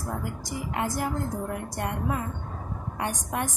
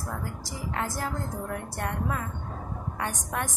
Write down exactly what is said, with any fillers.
સ્વાગત છે। આજે આપણે ધોરણ ચારમાં આસપાસ